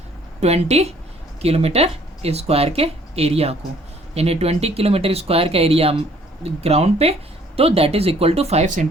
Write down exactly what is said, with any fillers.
twenty kilometre square के area को, यानी ट्वेंटी किलोमीटर स्क्वायर का एरिया ग्राउंड पे, तो that is equal to five centimetre